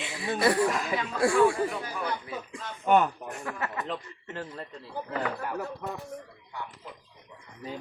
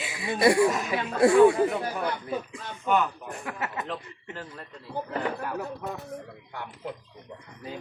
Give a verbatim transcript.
หนึ่งยังมาเข้าแล้วลบพอดนี่อ๋อลบหนึ่งแล้วตัวนี้ลบพอด